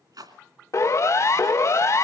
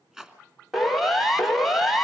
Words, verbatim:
(no speech)